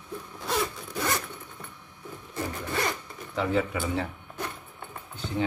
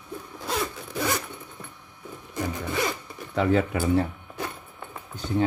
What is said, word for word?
Kita lihat dalamnya isinya